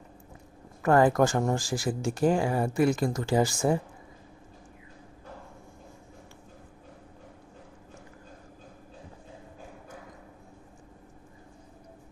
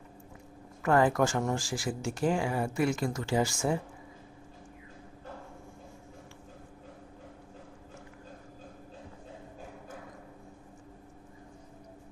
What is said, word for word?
প্রায় কষানোর শেষের দিকে, তেল কিন্তু উঠে আসছে।